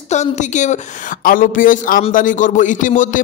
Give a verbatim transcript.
স্থান থেকে আলু পেঁয়াজ আমদানি করব। ইতিমধ্যে